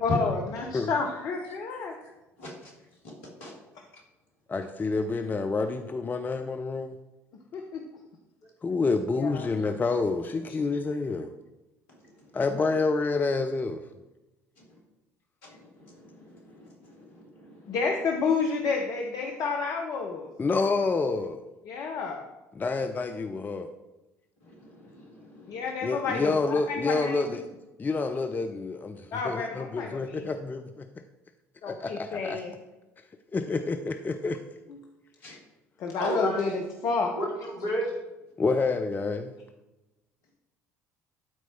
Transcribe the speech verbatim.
Oh, that's so. I can see that being there. Why didn't you put my name on the room? Who is Bougie Nicole? She cute as hell. I bring your red ass up. That's the bougie that they, they thought I was. No. Yeah. They didn't think you were her. Yeah, they you, look like you don't look. You don't look. That, you don't look that good. I'm just. Oh, right, I'm just playing. Don't keep saying. Cause I look good as fuck. What you, bitch? What happened, guys?